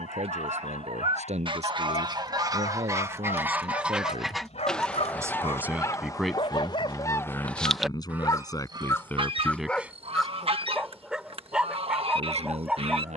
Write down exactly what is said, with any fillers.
Incredulous wonder, stunned disbelief, or horror for an instant faltered. I suppose I ought to be grateful, although their intentions were not exactly therapeutic. There was no green